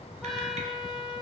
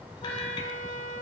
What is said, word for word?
(no speech)